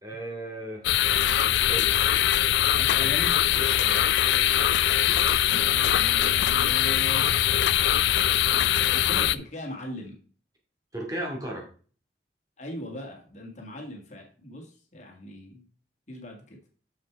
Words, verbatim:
Eee قُلت لك تركيا يا معلم. تركيا أنقرة. أيوه بقى، ده أنت معلم فعلًا، بُص يعني ما فيش بعد كده.